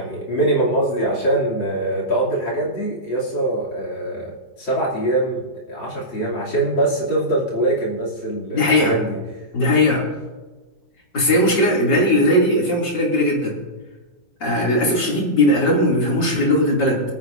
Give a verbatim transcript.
مينيمم قصدي عشان آه، تقضي الحاجات دي يسا آه، سبع ايام، عشر ايام، عشان بس تفضل تواكب بس ال- دي الحاجات حقيقه، دي. دي حقيقه. بس هي مشكله البلاد اللي زي دي فيها مشكله كبيره جدا. آه للاسف الشديد بيبقى اغلبهم ما بيفهموش غير لغه البلد.